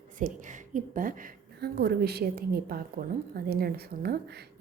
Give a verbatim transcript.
சரி, இப்போ நாங்கள் ஒரு விஷயத்தை இங்கே பார்க்கணும். அது என்னென்னு சொன்னால்,